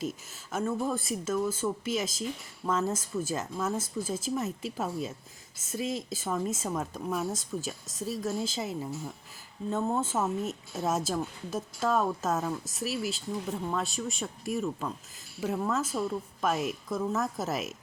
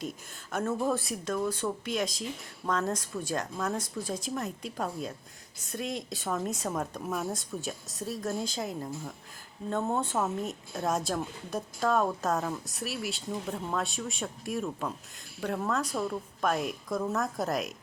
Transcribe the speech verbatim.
वाटते. अनुभवसिद्ध व सोपी अशी मानसपूजा. मानसपूजाची माहिती पाहूयात. श्री स्वामी समर्थ. मानसपूजा. श्री गणेशाय नमः. नमो स्वामी राजम दत्ता अवतारम श्री विष्णू ब्रह्मा शिवशक्ती रूपम. ब्रह्मा स्वरूप पाये करुणा कराय